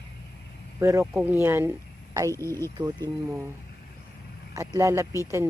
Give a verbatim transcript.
Pero kung yan ay iikutin mo at lalapitan